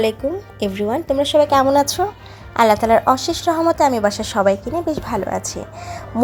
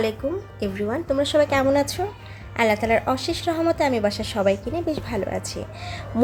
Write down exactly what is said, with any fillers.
আসসালামাইকুম এভরিওয়ান, তোমরা সবাই কেমন আছো? আল্লাহ তাআলার অশেষ রহমতে আমি বাসার সবাইকে নিয়ে বেশ ভালো আছি।